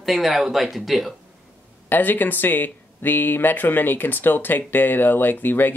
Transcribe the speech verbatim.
thing that I would like to do. As you can see, the Metro Mini can still take data like the regular